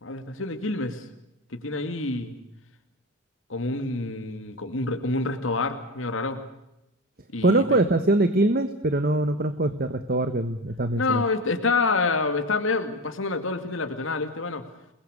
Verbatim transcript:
a la estación de Quilmes, que tiene ahí como un, como un, como un resto bar, medio raro. Y conozco la estación de Quilmes, pero no, no conozco este resto bar que estás mencionando. No, está, está medio pasándola todo el fin de la peatonal, ¿viste? Bueno,